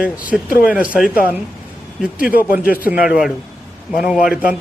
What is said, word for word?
శత్రువైన సైతాన్ యుక్తితో పనిచేస్తున్నాడు. వాడు మనం వాడి తంత్ర